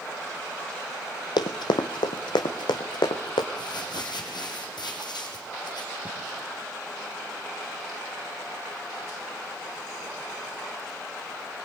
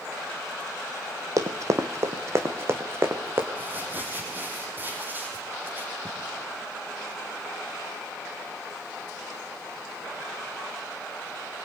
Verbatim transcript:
(no speech)